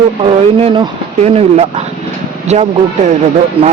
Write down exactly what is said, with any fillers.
ಇನ್ನೇನು ಏನೂ ಇಲ್ಲ, ಜಾಬ್ಗೆ ಹೋಗ್ತಾ ಇರೋದು.